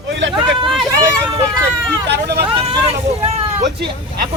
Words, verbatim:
মহিলা থেকে পুরুষ সবাইকে বলছে কি কারণে বাচ্চা দিতে নেবো বলছি এখন